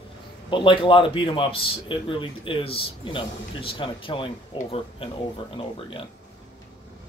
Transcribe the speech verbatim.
But like a lot of beat-em-ups, it really is, you know, you're just kind of killing over and over and over again.